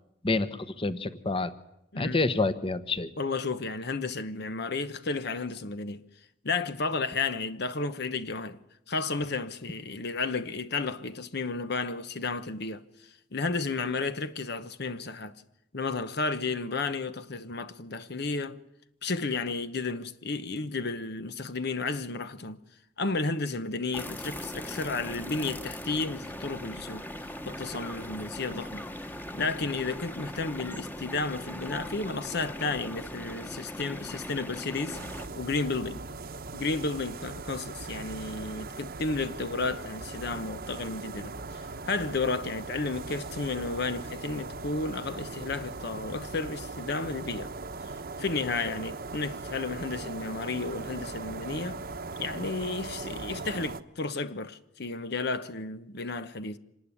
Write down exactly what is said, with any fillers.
بين التخصصين بشكل فعال. يعني انت ايش رايك في هذا الشيء؟ والله شوف، يعني الهندسة المعمارية تختلف عن الهندسة المدنية، لكن في بعض الأحيان يعني يتداخلون في عدة جوانب، خاصة مثلا في اللي يتعلق يتعلق بتصميم المباني واستدامة البيئة. الهندسة المعمارية تركز على تصميم المساحات، المظهر الخارجي للمباني وتغطية المناطق الداخلية بشكل يعني يجذب المست... يجلب المستخدمين ويعزز من راحتهم. أما الهندسة المدنية فتركز أكثر على البنية التحتية مثل الطرق والجسور والتصاميم الهندسية الضخمة. لكن إذا كنت مهتم بالاستدامة في البناء، في منصات ثانية مثل سيستم Sustainable Cities و Green Building Green Building Concepts، يعني تقدم لك دورات عن الاستدامة والطاقة المجددة. هذه الدورات يعني تعلمك كيف تصمم المباني بحيث إنها تكون أقل استهلاك للطاقة وأكثر استدامة للبيئة. في النهاية يعني إنك تتعلم الهندسة المعمارية والهندسة المدنية يعني يفتح لك فرص أكبر في مجالات البناء الحديث.